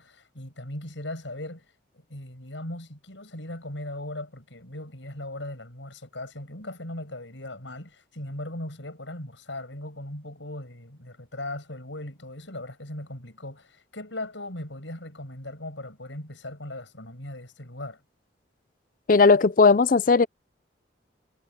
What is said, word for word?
Y también quisiera saber, eh, digamos, si quiero salir a comer ahora porque veo que ya es la hora del almuerzo casi, aunque un café no me cabería mal, sin embargo me gustaría poder almorzar, vengo con un poco de, de retraso del vuelo y todo eso, y la verdad es que se me complicó. ¿Qué plato me podrías recomendar como para poder empezar con la gastronomía de este lugar? Mira, lo que podemos hacer